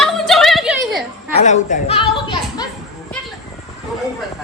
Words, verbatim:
હું જોયા ગઈ છે હાલા ઉતાર હા ઓકે બસ કેટલા